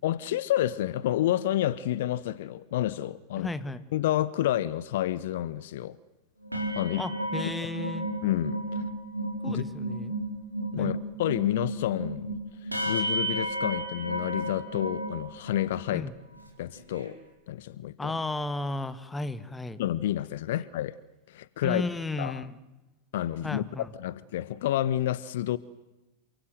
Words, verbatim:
あ、小さいですね。やっぱ噂には聞いてましたけど、なんでしょう。あの、はいはい。ハンダーくらいのサイズなんですよ。あの、いあ、へえ。うん。そうでで、すよね。まあ、やっはい。ぱり皆さん、ルーブル美術館行ってモナリザと、あの、羽が生えたうん。やつと、何でしょう、もう一個は。ああ、はいはい。あの、ヴィーナスですね。はい。くうらいしーか、ん。あの、はい向かってはい。なくて、他はみんな素通り